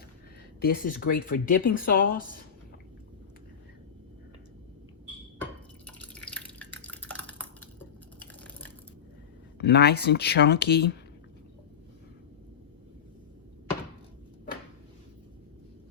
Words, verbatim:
This is great for dipping sauce. Nice and chunky.